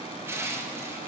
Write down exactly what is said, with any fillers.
(no speech)